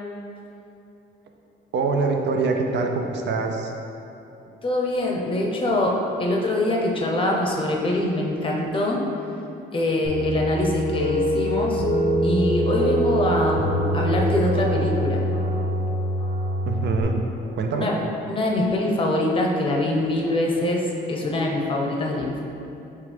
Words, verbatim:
Hola Victoria, ¿qué tal? ¿Cómo estás? Todo bien. De hecho, el otro día que charlábamos sobre pelis me encantó eh, el análisis que hicimos y hoy vengo a hablarte de otra película. Ujú. Cuéntame. Una, una de mis pelis favoritas que la vi mil veces, es una de mis favoritas de la infancia.